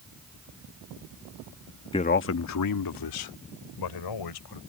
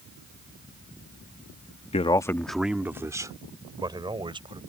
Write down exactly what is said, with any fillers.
He had often dreamed of this, but had always put it